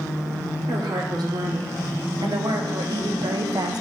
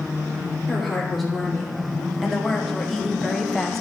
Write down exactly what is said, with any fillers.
Her heart was wounded, and the worms were eating very fast